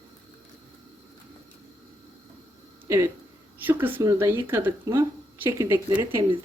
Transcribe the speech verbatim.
Evet. Şu kısmını da yıkadık mı çekirdekleri temizledik.